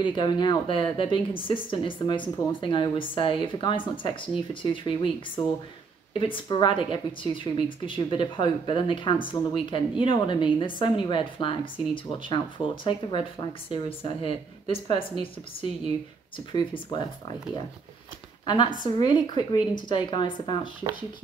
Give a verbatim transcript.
really going out there, they're being consistent is the most important thing I always say. If a guy's not texting you for two, three weeks, or if it's sporadic every two, three weeks, gives you a bit of hope, but then they cancel on the weekend, you know what I mean? There's so many red flags you need to watch out for. Take the red flags seriously here. This person needs to pursue you to prove his worth, I hear. And that's a really quick reading today, guys, about should you keep